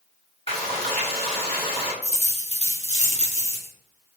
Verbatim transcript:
(no speech)